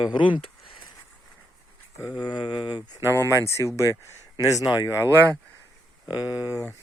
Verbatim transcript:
ґрунт е, на момент сівби, не знаю, але е,